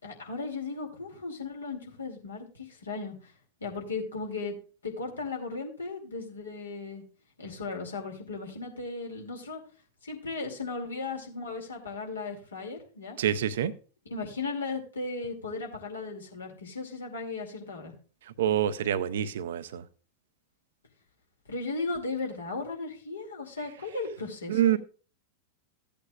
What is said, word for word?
a- ahora yo digo, ¿cómo funcionan los enchufes Smart? Qué extraño. Ya, porque como que te cortan la corriente desde el solar. O sea, por ejemplo, imagínate, el- nosotros siempre se nos olvida así como a veces apagar la air fryer, ¿ya? Sí, sí, sí. Imagínala de poder apagarla desde el celular, que sí o sí se apague a cierta hora. Oh, sería buenísimo eso. Pero yo digo, ¿de verdad ahorra energía? O sea, ¿cuál es el Mm, proceso?